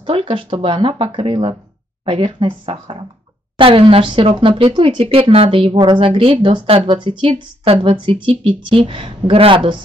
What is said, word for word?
столько, чтобы она покрыла поверхность сахара. Ставим наш сироп на плиту, и теперь надо его разогреть до ста двадцати — ста двадцати пяти градусов.